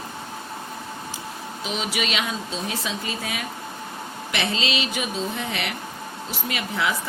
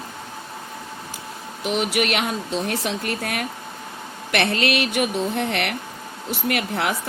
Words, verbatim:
तो जो यहाँ दोहे संकलित हैं, पहले जो दोहा है उसमें अभ्यास